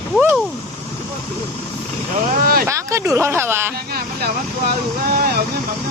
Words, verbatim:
วู้ป้าก็ดูดเขาเถอะวะ